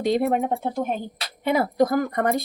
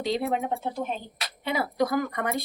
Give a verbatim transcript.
देव है वरना पत्थर तो है ही, है ना। तो हम हमारी